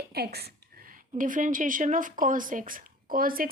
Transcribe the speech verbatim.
x. Differentiation of cos x. Cos x